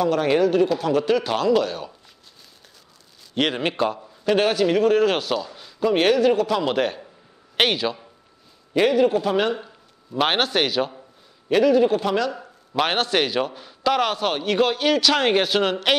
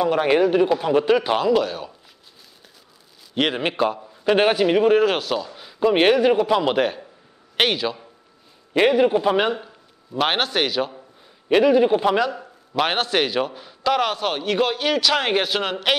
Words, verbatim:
거랑 얘네들이 곱한 것들 더한 거예요. 이해됩니까? 근데 내가 지금 일부러 이렇게 줬어. 그럼 얘네들이 곱하면 뭐 돼? A죠. 얘네들이 곱하면 마이너스 A죠. 얘네들이 곱하면 마이너스 A죠. 따라서 이거 일 차의 개수는 A